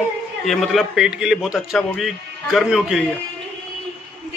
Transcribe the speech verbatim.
ये मतलब पेट के लिए बहुत अच्छा, वो भी गर्मियों के लिए।